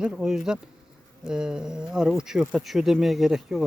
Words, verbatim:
O yüzden e, arı uçuyor kaçıyor demeye gerek yok.